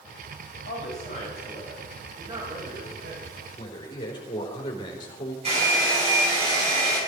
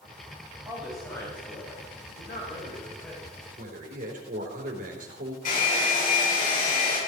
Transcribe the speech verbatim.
All this time, do not render the text, whether it or other banks hold